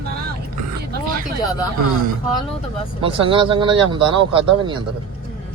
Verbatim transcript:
ਬਹੁਤ ਹੀ ਜ਼ਿਆਦਾ। ਹਾਂ ਖਾ ਲਓ ਤਾਂ ਬਸ। ਮਤਲਬ ਸੰਗਣਾ ਸੰਗਣਾ ਜਿਹਾ ਹੁੰਦਾ ਨਾ, ਉਹ ਖਾਦਾ ਵੀ ਨਹੀਂ ਜਾਂਦਾ ਫਿਰ।